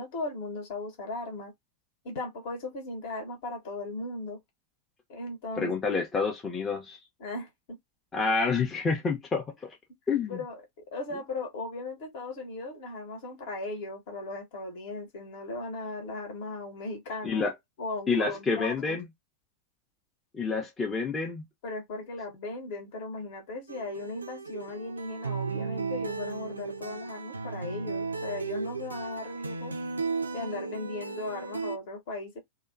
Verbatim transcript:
No todo el mundo sabe usar armas y tampoco hay suficientes armas para todo el mundo. Entonces, Pregúntale a Estados Unidos. ah, Ah, no es cierto. pero, o sea, pero obviamente Estados Unidos las armas son para ellos, para los estadounidenses, no le van a dar las armas a un Y, mexicano la, o a un y las que colombiano. venden, y las que venden, Pero es porque las venden, pero imagínate si hay una invasión alienígena, obviamente ellos van a guardar todas las armas para ellos. O sea, ellos no se van a dar el lujo de andar vendiendo armas a otros países